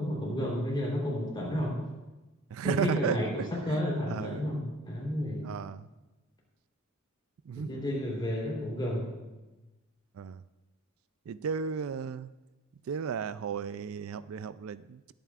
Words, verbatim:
cũng cũng gần, coi như là nó cùng một tỉnh rồi. Tôi biết lần này sắp tới là thành tỉnh rồi. À, vậy. À. Đi đi về về nó cũng gần. À. Vậy chứ chứ là hồi học đại học là